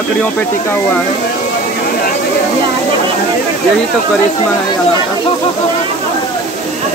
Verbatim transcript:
लकड़ियों पे टिका हुआ है। यही तो करिश्मा है यहाँ का।